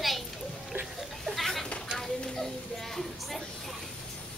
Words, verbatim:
I didn't need that.